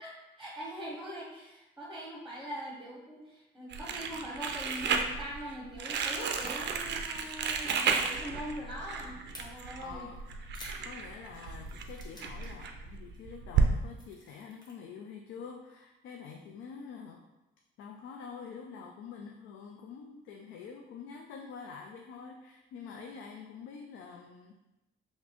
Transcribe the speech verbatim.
Ê, có khi có khi không phải là kiểu có khi không phải vô tình mà căng mà kiểu kiểu kiểu sinh luôn rồi đó. Trời ơi. Có nghĩa là cái chị hỏi là vì chứ lúc đầu nó có chia sẻ nó có người yêu hay chưa, cái bạn chị mới nói là đâu có đâu, thì lúc đầu cũng bình thường, cũng tìm hiểu, cũng nhắn tin qua lại vậy thôi. Nhưng mà ý là em cũng biết là